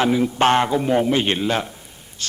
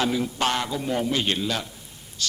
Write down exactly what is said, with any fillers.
อันหนึ่งตาก็มองไม่เห็นแล้ว